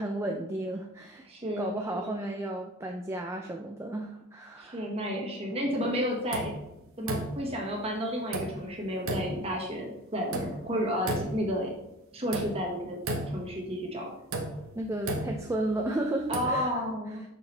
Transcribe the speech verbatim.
很稳定，搞不好后是是，面要搬家什么的。是，那也是。那你怎么没有在？怎么会想要搬到另外一个城市？没有在大学在或者呃那个硕士在的那个城市继续找？那个太村了。哦，